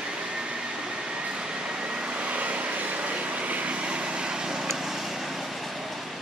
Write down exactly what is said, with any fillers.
(no speech)